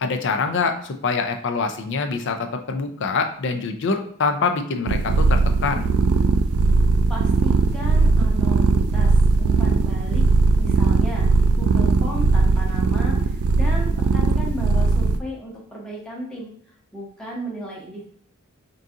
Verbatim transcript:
Ada cara nggak supaya evaluasinya bisa tetap terbuka dan jujur tanpa bikin mereka tuh tertekan? Pastikan anonimitas umpan balik, misalnya Google Form tanpa nama, dan tekankan bahwa survei untuk perbaikan tim, bukan menilai indi-